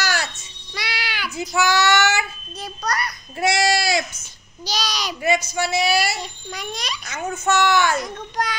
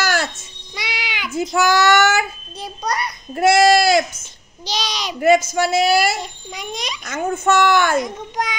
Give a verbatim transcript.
March. March. G for G for grapes. Grapes. Grapes মানে মানে আঙ্গুর ফল।